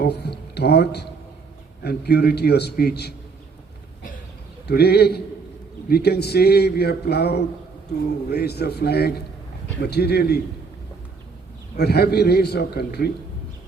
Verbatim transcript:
of thought and purity of speech. Today, we can say we are proud to raise the flag materially, but have we raised our country?